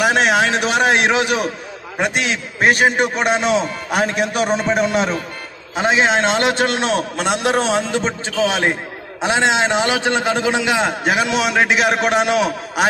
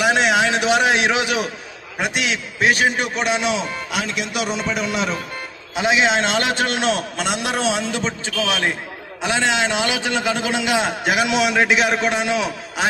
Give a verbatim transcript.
అలానే ఆయన ద్వారా ఈరోజు ప్రతి పేషెంట్ కూడాను ఆయనకి ఎంతో రుణపడి ఉన్నారు. అలాగే ఆయన ఆలోచనలను మనందరం అందిపుచ్చుకోవాలి. అలానే ఆయన ఆలోచనలకు అనుగుణంగా జగన్మోహన్ రెడ్డి గారు కూడాను